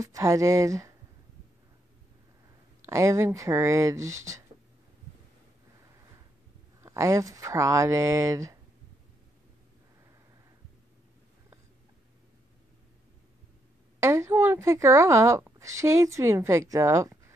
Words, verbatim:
I've petted. I have encouraged. I have prodded. And I don't want to pick her up. She hates being picked up.